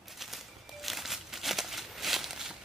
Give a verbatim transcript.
(no speech)